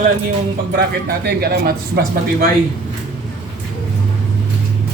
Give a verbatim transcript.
lang yung pag-bracket natin, kaya mas, mas matibay.